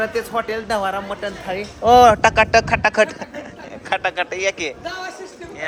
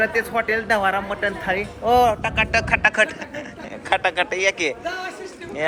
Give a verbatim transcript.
तेच हॉटेल दवारा मटन थाळी ओ टकाटक खटाखट खटाखट या की